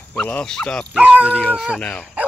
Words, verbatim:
Well, I'll stop this video for now.